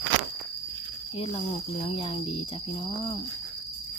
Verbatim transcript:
เฮ็ดละโงกเหลืองอย่างดีจ้ะพี่น้อง